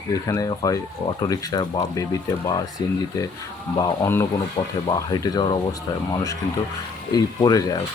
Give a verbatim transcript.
এখানে হয় অটোরিকশা বা বেবিতে বা সিএনজিতে বা অন্য কোনো পথে বা হেঁটে যাওয়ার অবস্থায় মানুষ কিন্তু এই পড়ে যায়।